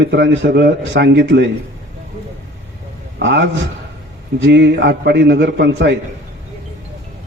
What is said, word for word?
मित्रांनी सगळं सांगितलंय. आज जी आटपाडी नगरपंचायत